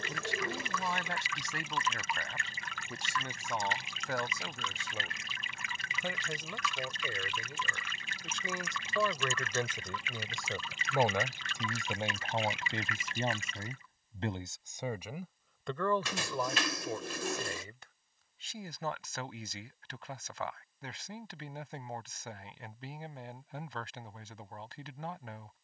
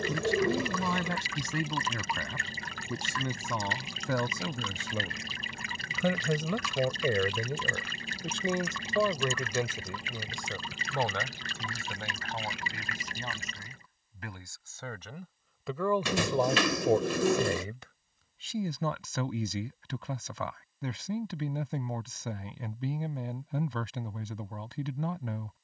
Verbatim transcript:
Explain why that disabled aircraft, which Smith saw, fell so very slowly. Planet has much more air than the Earth, which means far greater density near the surface. Mona, to use the name Talent gave his fiancée, Billy's surgeon, the girl whose life Fort saved, she is not so easy to classify. There seemed to be nothing more to say, and being a man unversed in the ways of the world, he did not know